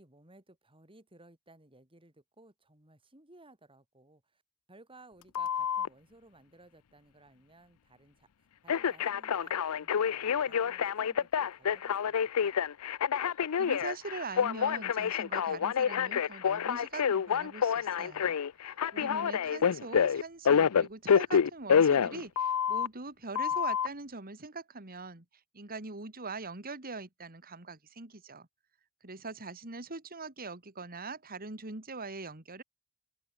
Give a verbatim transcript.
이 몸에도 별이 들어있다는 얘기를 듣고 정말 신기해하더라고. 별과 우리가 같은 원소로 만들어졌다는 걸 알면 다른 자 This 다른 is Chat Phone 자신들의 calling to wish you and your family the best this holiday season and a Happy New 이 Year. 사실을 For more 알면 information, 자신과 call 다른 one eight 사람이 hundred, 더 four 넓은 five two, 시각으로 one 바라볼 수 four nine 있어요. three. Happy 이 몸의 holidays. 탄소, Wednesday, 산소, eleven 그리고 철 fifty 같은 a m 원소들이 모두 별에서 왔다는 점을 생각하면 인간이 우주와 연결되어 있다는 감각이 생기죠. 그래서 자신을 소중하게 여기거나 다른 존재와의 연결을